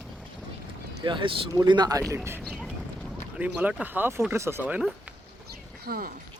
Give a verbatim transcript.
हे आहे सुमोलिना आयलंड आणि मला वाटतं हा फोर्ट्रेस असावा आहे ना. हां